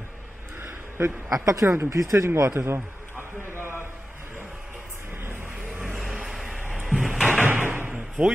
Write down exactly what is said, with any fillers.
앞바퀴랑 좀 비슷해진 것 같아서. 앞에가